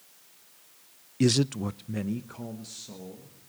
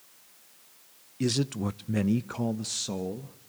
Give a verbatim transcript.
Is it what many call the soul?